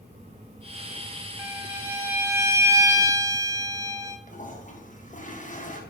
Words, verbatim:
(no speech)